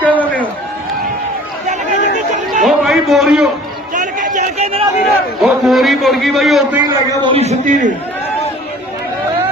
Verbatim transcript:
ਉਹ ਭਾਈ ਬੋਰੀਓ ਉਹ ਬੋਰੀ ਮੁਰਗੀ ਭਾਈ ਉੱਥੇ ਹੀ ਲੈ ਗਿਆ ਬੋਰੀ ਸਿੱਧੀ